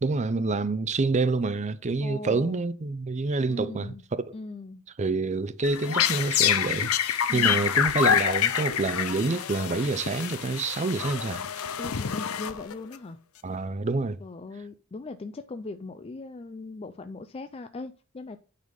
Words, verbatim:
Đúng rồi, mình làm xuyên đêm luôn mà, kiểu Ồ. như phản ứng nó diễn ra liên tục mà Ừ. phản ứng. Ừ. Thì cái tính chất nó sẽ làm vậy, nhưng mà cũng không phải lần đầu, có một lần dữ nhất là bảy giờ sáng rồi tới sáu giờ sáng sao. Ôi trời ơi, ghê vậy luôn á hả? À, đúng rồi. Trời ơi, đúng là tính chất công việc mỗi, ơ, bộ phận mỗi khác ha. Ê, nhưng mà